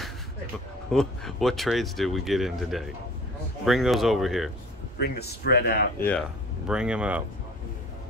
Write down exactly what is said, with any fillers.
What trades did we get in today? Bring those over here. Bring the spread out. Yeah, bring them out.